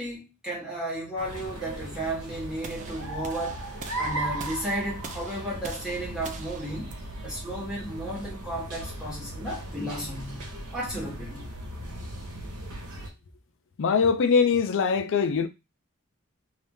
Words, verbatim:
We can uh, evaluate that the family needed to over and uh, decided, however, the sailing of moving the slow will more than complex process in the philosophy. What's your opinion? My opinion is like uh, you